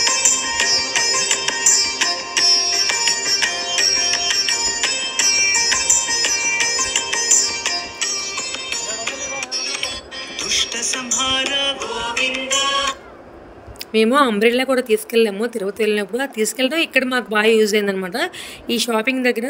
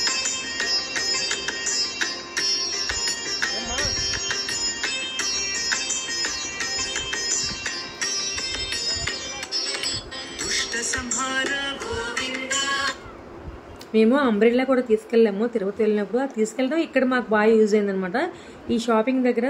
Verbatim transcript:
మేము అంబ్రెల్లా కూడా తీసుకెళ్ళాము తిరుపతి వెళ్ళినప్పుడు. అది తీసుకెళ్ళడం ఇక్కడ మాకు బాగా యూజ్ అయిందనమాట. ఈ షాపింగ్ దగ్గర